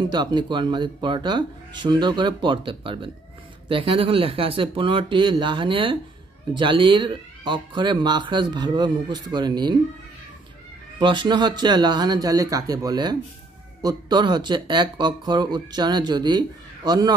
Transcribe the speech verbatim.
কিন্তু আপনি কোরআন মাজিদ পড়াটা সুন্দর করে পড়তে পারবেন। তো এখানে দেখুন লেখা আছে পনেরোটি লাহানে জালির অক্ষরে মাখরাজ ভালোভাবে মুখস্থ করে নিন। প্রশ্ন হচ্ছে লাহানে জালি কাকে বলে? উত্তর হচ্ছে এক অক্ষর উচ্চারণে যদি অন্য